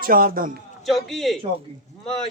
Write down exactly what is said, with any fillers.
ਚਾਰ ਦੰਦ ਚੌਗੀ ਏ ਚੌਗੀ।